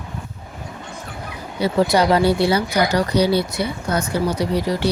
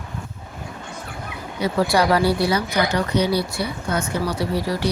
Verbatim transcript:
এরপর চা বানিয়ে দিলাম, চাটাও খেয়ে নিচ্ছে। তো আজকের মতো ভিডিওটি